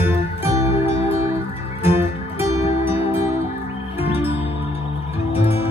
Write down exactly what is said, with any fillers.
(no speech)